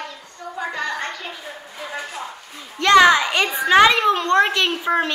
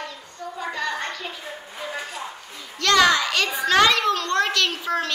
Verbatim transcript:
So hard, I can't even do my talk. Yeah, it's not even working for me.